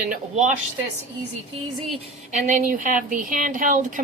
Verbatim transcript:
and wash this easy peasy. And then you have the handheld